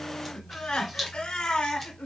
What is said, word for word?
(no speech)